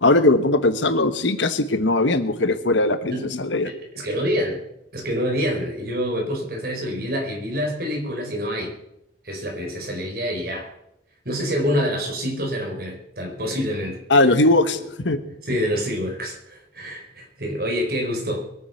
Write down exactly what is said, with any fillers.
Ahora que me pongo a pensarlo, sí, casi que no habían mujeres fuera de la princesa Leia. Es que no habían, es que no habían. Yo me puse a pensar eso y vi, la, y vi las películas y no hay. Es la princesa Leia y ya. No sé si alguna de las ositos era mujer, tal, posiblemente. Ah, de los Ewoks. Sí, de los Ewoks. Sí, oye, qué gusto.